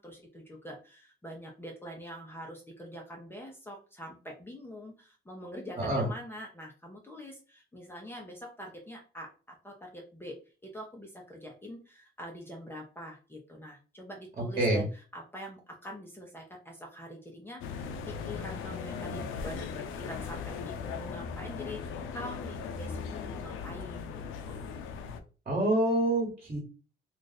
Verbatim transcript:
terus itu juga banyak deadline yang harus dikerjakan besok, sampai bingung mau mengerjakan yang Heeh. mana. Nah, kamu tulis, misalnya besok targetnya A atau target B, itu aku bisa kerjain, eee, di jam berapa gitu. Nah, coba ditulis deh Oke. apa yang akan diselesaikan esok hari. Jadinya pikiran kamu yang tadinya banyak berpikiran sampai ini mau ngapain, jadi calm nih, besoknya mau ngapain gitu. Oh, gitu.